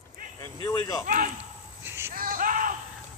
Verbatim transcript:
And here we go.